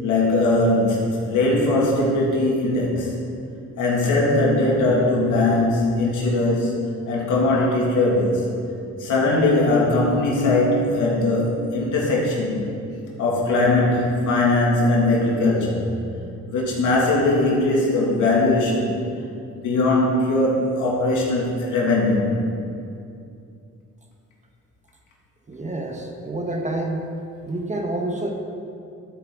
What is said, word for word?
like uh, rainfall stability index, and sell the data to banks, insurers, and commodity traders. Suddenly, our company site at the intersection of climate, finance, and agriculture, which massively increased the valuation beyond pure operational revenue. Yes, over the time, we can also